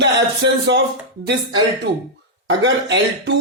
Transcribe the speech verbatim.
the absence of this L two. अगर L two